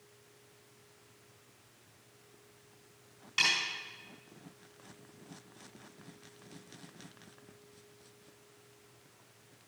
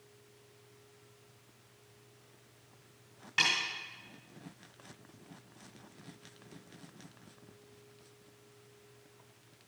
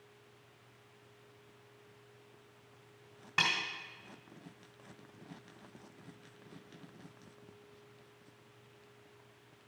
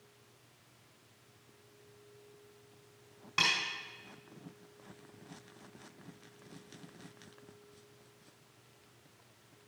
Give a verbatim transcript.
(no speech)